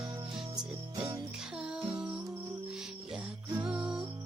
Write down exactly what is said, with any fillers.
จะเป็นเขาอยากรู้